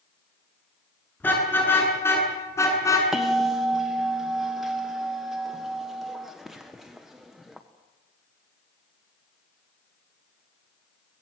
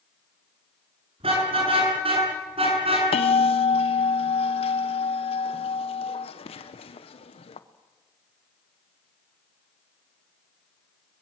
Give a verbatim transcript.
(no speech)